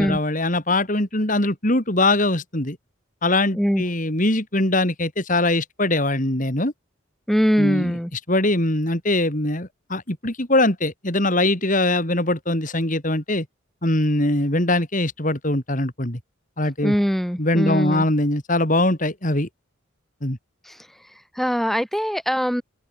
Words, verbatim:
హ్మ్. రావాలి అన్న పాట వింటుంటే అందులో ఫ్లూట్ బాగా వస్తుంది. హ్మ్. అలాంటి మ్యూజిక్ వినడానికైతే చాలా ఇష్టపడేవాడిని నేను. హ్మ్. హ్మ్. ఇష్టపడి హ్మ్, అంటే మే ఆహ్, ఇప్పటికి కూడా అంతే. ఏదైనా లైట్‌గా వినపడుతోంది సంగీతం అంటే హ్మ్, వినడానికే ఇష్టపడుతూ ఉంటాననుకోండి. అలాంటివి హ్మ్. వినడం, హ్మ్. ఆనందించడం చాలా బావుంటాయి అవి. హ్మ్. ఆ! అయితే ఆహ్